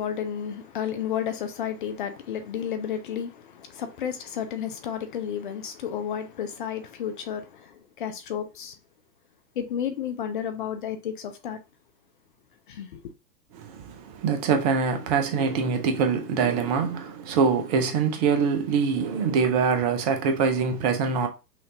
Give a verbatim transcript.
involved in uh, involved a society that li- deliberately suppressed certain historical events to avoid precise future catastrophes. It made me wonder about the ethics of that. That's a fa- fascinating ethical dilemma. So essentially, they were uh, sacrificing present knowledge